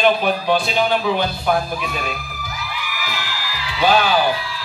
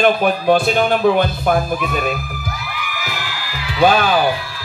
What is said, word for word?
Pod mo, sino ang number one fan mo gid dire? Wow!